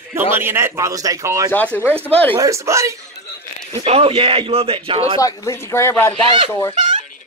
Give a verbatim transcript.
No money in that Father's Day card. John said, where's the money? Where's the money? Oh, yeah, you love that, John. It looks like Lindsey Graham riding a dinosaur.